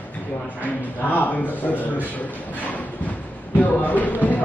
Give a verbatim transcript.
हाँ